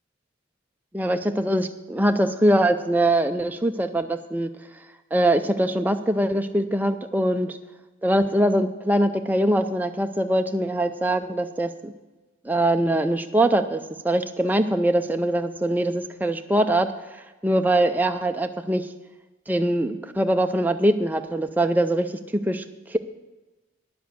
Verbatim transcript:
Ja, aber ich hatte das, also ich hatte das früher als in der, in der Schulzeit war das ein, äh, ich habe da schon Basketball gespielt gehabt und da war das immer so ein kleiner dicker Junge aus meiner Klasse, wollte mir halt sagen, dass das äh, eine, eine Sportart ist. Das war richtig gemein von mir, dass er immer gesagt hat, so, nee, das ist keine Sportart, nur weil er halt einfach nicht den Körperbau von einem Athleten hatte. Und das war wieder so richtig typisch